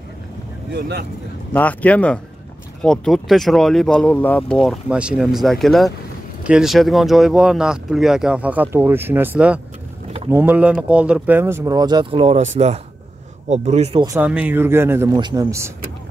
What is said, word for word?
Yo'q, naqdmi? Naqdgami? Xo'p, to'rtta chiroyli balonlar bor mashinamizdagilar. Kelishadigan joyi bor, naqd pulga ekan, faqat to'g'ri tushunasizlar. Nomerlarni qoldirib qo'yamiz, murojaat qila olasizlar. Hop, bir yuz to'qson ming yurgan edi mashinamiz.